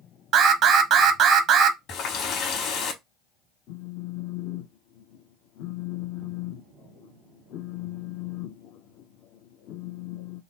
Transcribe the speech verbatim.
(no speech)